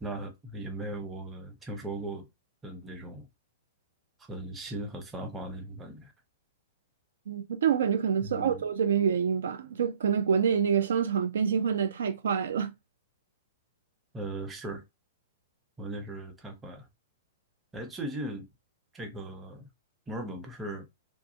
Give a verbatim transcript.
那也没有我听说过的那种很新、很繁华的那种感觉。嗯，但我感觉可能是澳嗯，洲这边原因吧，就可能国内那个商场更新换代太快了。呃，是，关键是太快了。哎，最近这个墨尔本不是